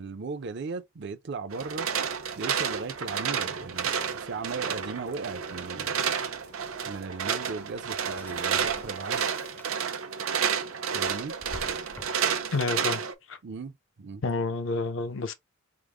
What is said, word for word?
الموجة ديت بيطلع بره، بيوصل لغاية العمودة. يعني في عماير قديمة وقعت من من المد والجذب بتاع البحر العربي، فاهمني؟ ايوه فاهم. مم. مم. هو ده ده